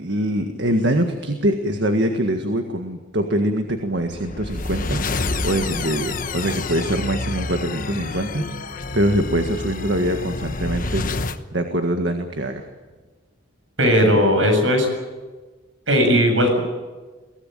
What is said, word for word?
El, el daño que quite es la vida que le sube con un tope límite como de ciento cincuenta. O, de, de, o sea que puede ser máximo cuatrocientos cincuenta, pero se puede estar subiendo la vida constantemente de acuerdo al daño que haga. Pero eso es. Eh, igual.